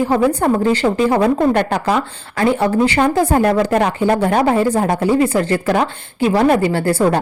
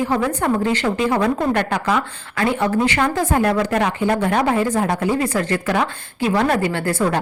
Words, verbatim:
हवन सामग्री शेवटी हवन कुंडात टाका आणि अग्निशांत झाल्यावर त्या राखेला घराबाहेर झाडाखाली विसर्जित करा किंवा नदीमध्ये सोडा।